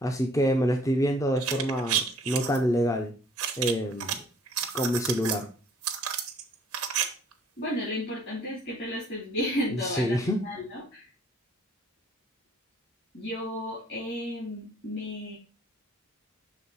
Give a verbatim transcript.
Así que me lo estoy viendo de forma no tan legal eh, con mi celular. Bueno, lo importante es que te lo estés viendo sí. al final, ¿no? Yo eh, me